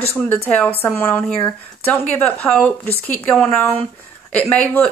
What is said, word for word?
just wanted to tell someone on here, don't give up hope. Just keep going on. It may look